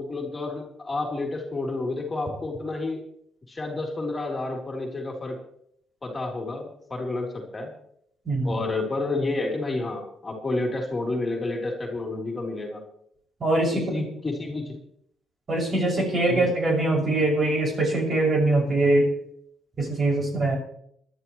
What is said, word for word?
लगता है। और आप लेटेस्ट मॉडल होगे, देखो आपको उतना ही शायद दस पंद्रह हजार ऊपर नीचे का फर्क पता होगा, फर्क लग सकता है। हम्म। और पर ये है कि भाई हाँ, आपको लेटेस्ट मॉडल मिलेगा, लेटेस्ट टेक्नोलॉजी का मिलेगा। और इसकी किसी किसी भी चीज- और इसकी जैसे केयर कैसे करनी होती है, कोई स्पेशल केयर करनी होती है, किस चीज़ उसमें